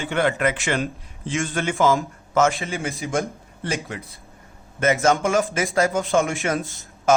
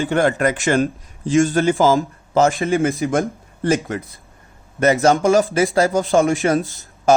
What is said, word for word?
molecular attraction usually form partially miscible liquids. The example of this type of solutions